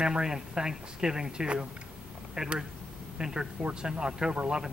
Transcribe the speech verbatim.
Memory and thanksgiving to Edward Ventard Fortson, October eleventh,